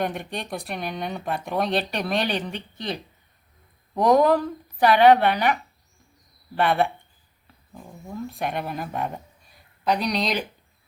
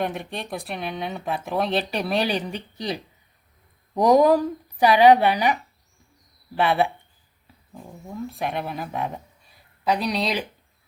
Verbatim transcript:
வந்திருக்கு. கொஸ்டின் என்னன்னு பார்த்துருவோம். எட்டு மேலிருந்து கீழ். ஓம் சரவண பவ. ஓம் சரவண பவ. பதினேழு